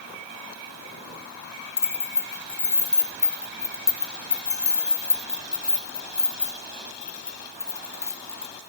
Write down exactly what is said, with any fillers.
(no speech)